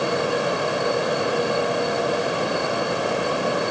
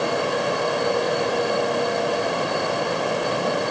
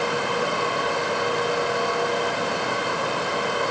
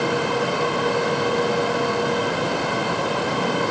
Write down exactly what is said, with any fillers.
(no speech)